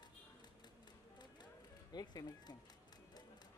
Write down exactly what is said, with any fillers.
एक सेकंड एक सेकंड